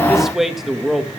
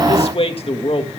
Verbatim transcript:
This way to the whirlpool.